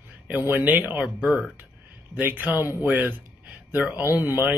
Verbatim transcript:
And when they are birthed, they come with their own mind.